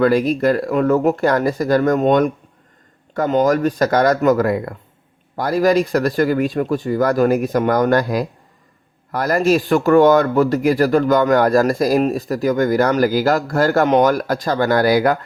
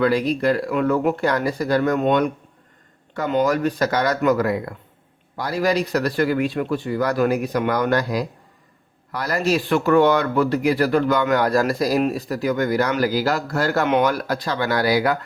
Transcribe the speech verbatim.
बढ़ेगी, घर लोगों के आने से घर में माहौल का माहौल भी सकारात्मक रहेगा। पारिवारिक सदस्यों के बीच में कुछ विवाद होने की संभावना है। हालांकि शुक्र और बुध के चतुर्थ भाव में आ जाने से इन स्थितियों पर विराम लगेगा। घर का माहौल अच्छा बना रहेगा।